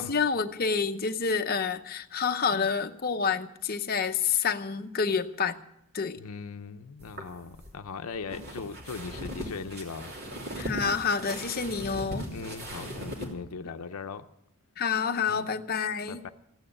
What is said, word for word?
希望我可以就是呃好好的过完接下来三个月半。对，嗯，那好，那好，那也祝祝你实习顺利了。好好的，谢谢你哦。嗯，好，那今天就聊到这儿喽，好好，拜拜。拜拜。